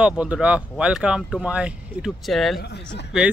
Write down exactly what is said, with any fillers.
বন্ধুরা welcome to my YouTube channel